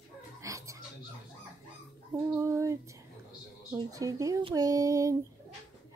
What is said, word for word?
What? What you doing?